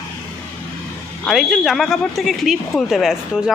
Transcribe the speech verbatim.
আরেকজন জামা কাপড় থেকে ক্লিপ খুলতে ব্যস্ত।